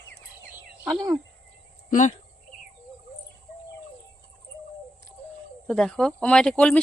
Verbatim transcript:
না তো দেখো ও মা এটা কলমি